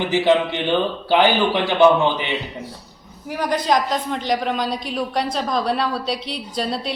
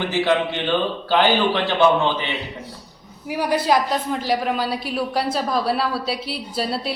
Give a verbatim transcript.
मध्ये काम केलं, काय लोकांच्या भावना होत्या या ठिकाणी? मी मगाशी आताच म्हटल्याप्रमाणे की लोकांच्या भावना होत्या की जनतेला